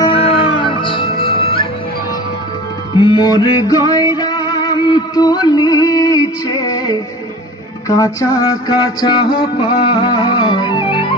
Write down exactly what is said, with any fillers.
মোর গয়রাম তুলিছে কাঁচা কাঁচা পা